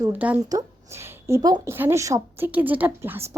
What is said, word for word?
দুর্দান্ত। এবং এখানে সব থেকে যেটা প্লাস